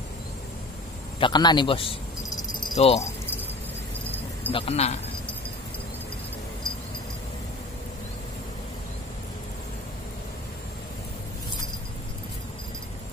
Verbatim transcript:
Udah kena nih bos, tuh udah kena.